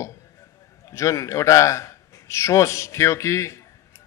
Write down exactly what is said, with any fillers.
जुन एउटा सोच थियो कि